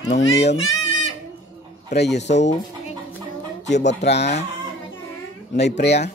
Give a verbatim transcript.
nông niêm pre Giêsu chia bát ra này pre